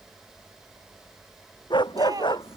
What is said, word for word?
(no speech)